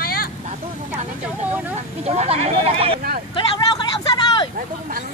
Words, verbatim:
Cái chỗ nó gần nó rồi. Khởi động đâu, khởi động sao rồi?